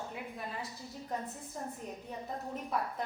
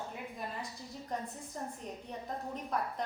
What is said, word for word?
chocolate गनाशची जी consistency आहे ती आता थोडी पातळ